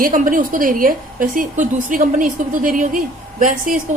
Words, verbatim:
ये कंपनी उसको दे रही है, वैसे कोई दूसरी कंपनी इसको भी तो दे रही होगी, वैसे इसको